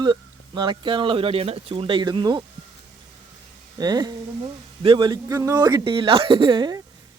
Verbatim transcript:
നിറയ്ക്കാനുള്ള പരിപാടിയാണ്. ചൂണ്ടയിടുന്നു, ഏ ഇതേ വലിക്കുന്നു, കിട്ടിയില്ല.